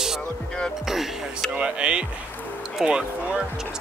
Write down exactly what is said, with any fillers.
All right, looking good. Okay, so at eight, four. Eight, four.